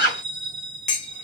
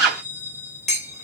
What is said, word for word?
(no speech)